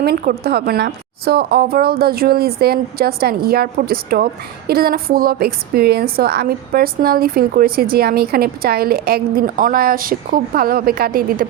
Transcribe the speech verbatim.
Payment করতে হবে না। So overall the jewel isn't just an airport stop, it is a full of experience. So আমি personally feel করেছি যে আমি এখানে চাইলে একদিন অনায়াসে খুব ভালোভাবে কাটিয়ে দিতে